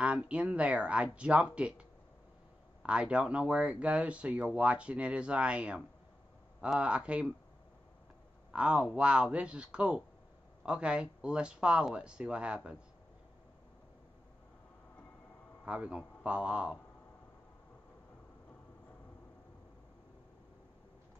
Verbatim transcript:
I'm in there. I jumped it. I don't know where it goes, so you're watching it as I am. Uh, I came... Oh, wow, this is cool. Okay, well, let's follow it, see what happens. Probably gonna fall off.